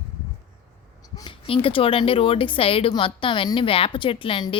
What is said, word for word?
ఇంకా చూడండి రోడ్డుకి సైడ్ మొత్తం అవన్నీ వేప చెట్లు అండి.